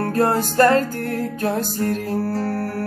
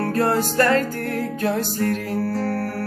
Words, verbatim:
Gözlerdi gözlerin.